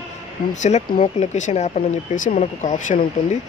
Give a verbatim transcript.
Select mock location app అని చెప్పేసి మనకు ఒక ఆప్షన్ ఉంటుంది.